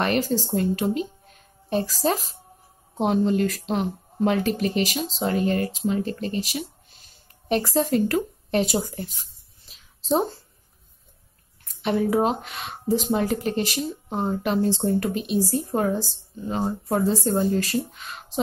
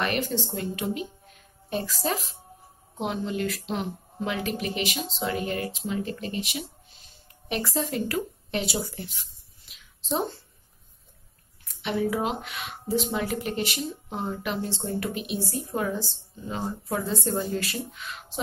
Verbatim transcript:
five is going to be X F convolution uh, multiplication, sorry here it's multiplication, X F into H of F. So I will draw this multiplication uh, term is going to be easy for us uh, for this evaluation. So